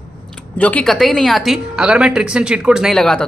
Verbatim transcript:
जो कि कतई नहीं आती अगर मैं ट्रिक्स एंड चीट कोड्स नहीं लगाता।